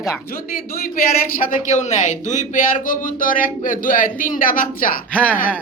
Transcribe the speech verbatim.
যদি দুই পেয়ার একসাথে কেউ নেয়, দুই পেয়ার কবুতর এক তিনটা বাচ্চা, হ্যাঁ হ্যাঁ